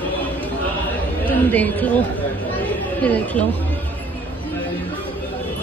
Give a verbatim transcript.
तुम देख लो, ये देख लो।